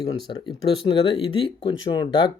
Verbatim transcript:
ఇదిగోండి సార్ ఇప్పుడు వస్తుంది కదా, ఇది కొంచెం డార్క్